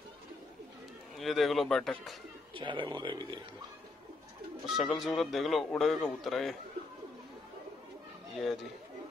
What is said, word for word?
ये देख लो बैठक, चेहरे मोहरे भी देख लो, शक्ल सूरत देख लो, उड़े हुए कबूतर है ये जी।